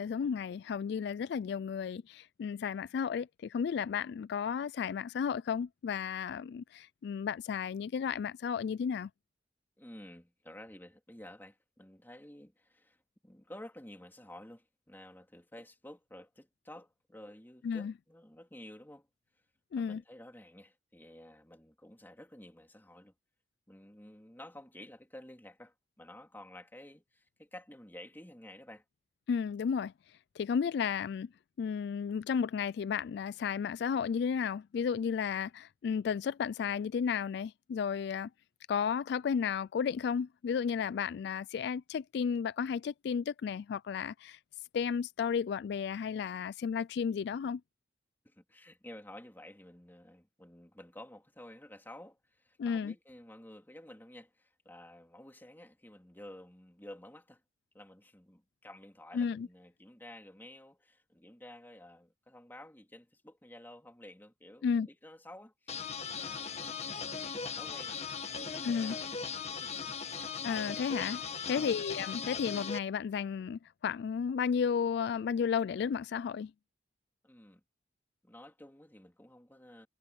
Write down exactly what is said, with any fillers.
Sống hàng ngày hầu như là rất là nhiều người, ừm, xài mạng xã hội ấy, thì không biết là bạn có xài mạng xã hội không? Và, ừm, bạn xài những cái loại mạng xã hội như thế nào? Ừm, thật ra thì b bây giờ á bạn, mình thấy, ừm, có rất là nhiều mạng xã hội luôn, nào là từ Facebook, rồi TikTok, rồi YouTube, Ừm. nó rất nhiều, đúng hông? Và mình Ừm. thấy rõ ràng nha, thì, à, mình cũng xài rất là nhiều mạng xã hội luôn. Mình nó không chỉ là cái kênh liên lạc đâu, mà nó còn là cái cái cách để mình giải trí hàng ngày đó bạn. Ừm, đúng rồi. Thì không biết là, ừm, trong một ngày thì bạn, à, xài mạng xã hội như thế nào? Ví dụ như là, ừm, tần suất bạn xài như thế nào này? Rồi, à, có thói quen nào cố định không? Ví dụ như là bạn, à, sẽ check tin bạn có hay check tin tức này, hoặc là xem story của bạn bè, hay là xem livestream gì đó không? Nghe bạn hỏi như vậy thì mình, ờ, mình mình có một cái thói quen rất là xấu, là hổng Ừm. biết, ơ, mọi người có giống mình hông nha? Là mỗi buổi sáng á, khi mình vừa vừa mở mắt thôi là mình cầm điện thoại lên Ừm. mình, ờ, kiểm tra Gmail, mình kiểm tra coi, ờ, có thông báo gì trên Facebook hay Zalo hông liền luôn, kiểu, Ừm. mình biết nó xấu á, nhưng mà thành thói quen rồi. Ừm. À, thế hả? Thế thì, ừm, thế thì một ngày bạn dành khoảng bao nhiêu, ơ, bao nhiêu lâu để lướt mạng xã hội? Ừm, nói chung á thì mình cũng hông có, ơ